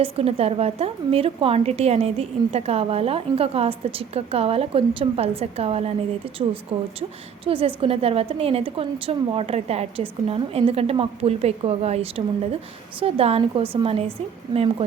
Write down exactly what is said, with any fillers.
చేసుకున్న తర్వాత మీరు క్వాంటిటీ అనేది ఇంత కావాలా, ఇంకా కాస్త చిక్కగా కావాలా, కొంచెం పల్సగా కావాలా అనేది అయితే చూసుకోవచ్చు. చూసేసుకున్న తర్వాత నేనైతే కొంచెం వాటర్ అయితే యాడ్ చేసుకున్నాను, ఎందుకంటే మాకు పులుపు ఎక్కువగా ఇష్టం ఉండదు. సో దానికోసం అనేసి మేము